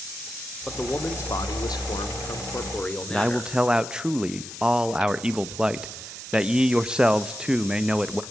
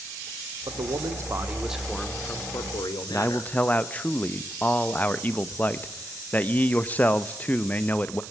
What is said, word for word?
But the woman's body was formed from corporeal matter. And I will tell out truly all our evil plight, that ye yourselves too may know it well.